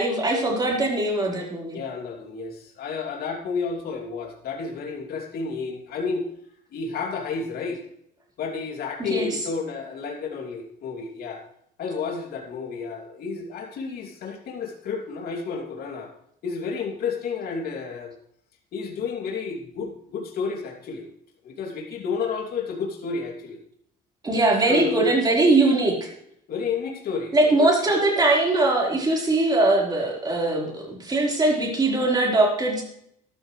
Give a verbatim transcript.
I, I forgot the name of that movie. Yeah, Andhadhun. Yes, I uh, that movie also I watched. That is very interesting. He, I mean, he have the highs, right? But he is acting Yes. without uh, like that only movie. Yeah, I watched that movie. Yeah, he's actually he's selecting the script. No, Aishman Kurana is very interesting and uh, he's doing very good good stories actually. Because Vicky Donor also it's a good story actually. Yeah, very good and very unique. Very unique story. Like most of the time, uh, if you see uh, uh, films like Vicky Donor, Doctor